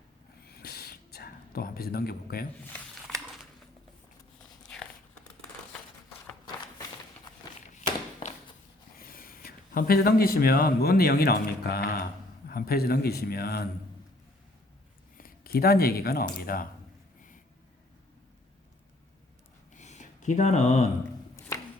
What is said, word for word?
자, 또 한 페이지 넘겨볼까요? 한 페이지 넘기시면 무슨 내용이 나옵니까? 한 페이지 넘기시면 기단 얘기가 나옵니다. 기단은